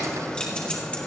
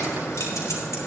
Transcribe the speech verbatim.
(no speech)